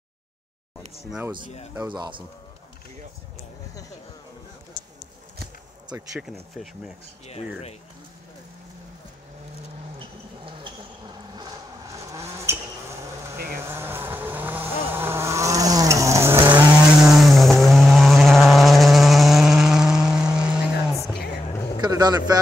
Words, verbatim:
And that was that was awesome. It's like chicken and fish mix. It's yeah, weird. Right. I got scared. Could have done it fast.